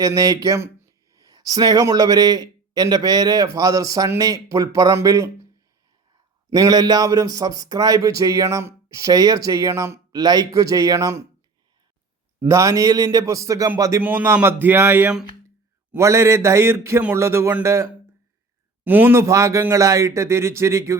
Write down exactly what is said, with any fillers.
എന്നേക്കും. സ്നേഹമുള്ളവരെ, എൻ്റെ പേര് ഫാദർ സണ്ണി പുൽപ്പറമ്പിൽ. നിങ്ങളെല്ലാവരും സബ്സ്ക്രൈബ് ചെയ്യണം, ഷെയർ ചെയ്യണം, ലൈക്ക് ചെയ്യണം. ദാനിയേലിൻ്റെ പുസ്തകം പതിമൂന്നാം അധ്യായം വളരെ ദൈർഘ്യമുള്ളതുകൊണ്ട് മൂന്ന് ഭാഗങ്ങളായിട്ട് തിരിച്ചിരിക്കുക.